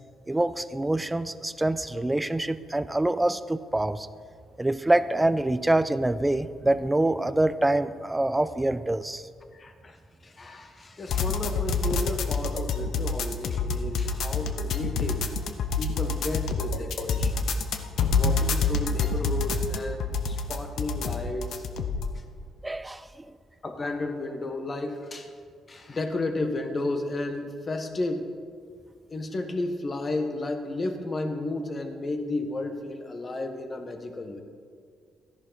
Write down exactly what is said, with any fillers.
evokes emotions, strengthens relationship, and allow us to pause, reflect, and recharge in a way that no other time uh, of year does. Yes, one of my favorite part of winter holiday is how creative people get with decoration. Walking through neighborhoods and sparkling lights, abandoned window like decorative windows and festive instantly fly like lift my moods and make the world feel alive in a magical way.